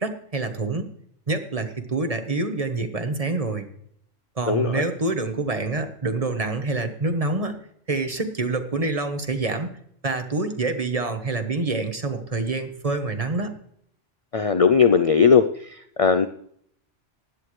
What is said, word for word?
rách hay là thủng, nhất là khi túi đã yếu do nhiệt và ánh sáng rồi. Đúng Còn rồi. nếu túi đựng của bạn á, đựng đồ nặng hay là nước nóng á, thì sức chịu lực của ni lông sẽ giảm và túi dễ bị giòn hay là biến dạng sau một thời gian phơi ngoài nắng đó. À, đúng như mình nghĩ luôn. À,